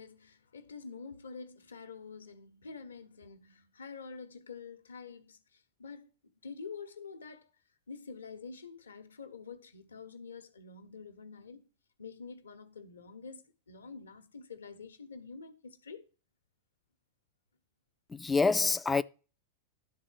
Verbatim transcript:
It is known for its pharaohs and pyramids and hierological types. But did you also know that this civilization thrived for over three thousand years along the River Nile, making it one of the longest, long lasting civilizations in human history? Yes, I